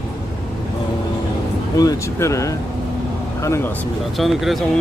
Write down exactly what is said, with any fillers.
어, 오늘 집회를 하는 것 같습니다. 저는 그래서 오늘